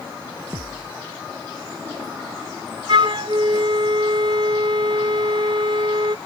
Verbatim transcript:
(no speech)